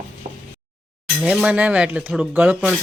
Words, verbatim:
મહેમાન આવ્યા એટલે થોડુંક ગળપણ